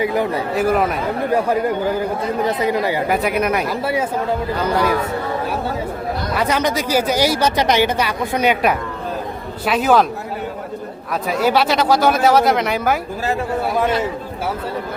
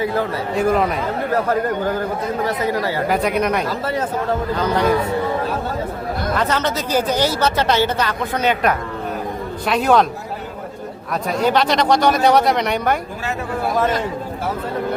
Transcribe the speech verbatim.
এগুলো নাই, এগুলো নাই। এমনি ব্যাপারীরা ঘোরাঘুরি করতে, কিন্তু বেচা কিনা নাই, বেচা কিনা নাই। আমদানি আছে মোটামুটি, আমদানি আছে। আচ্ছা, আমরা দেখি এই বাচ্চাটা, এটা তো আকর্ষণীয় একটা শাহিওয়াল। আচ্ছা, এই বাচ্চাটা কত হলে দেওয়া যাবে নাইম ভাই?